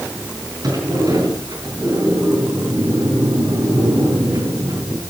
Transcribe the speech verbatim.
(no speech)